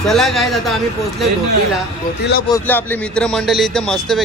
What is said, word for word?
चला गाईज आता आम्ही पोहोचले घोटीला घोटीला पोहोचले. आपली मित्रमंडळी इथे मस्त